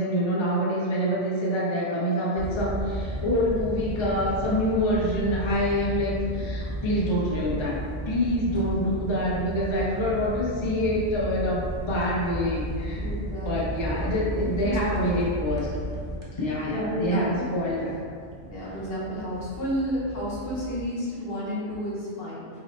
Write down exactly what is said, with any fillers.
And you know, nowadays, whenever they say that they're coming up with some old movie, uh, some new version, I am like, please don't do that. Please don't do that because I do not want to see it uh, in a bad way. But yeah, they, they have made it worse. Yeah, yeah, they have Yeah, spoiled that. yeah. For example, Houseful, Houseful series one and two is fine.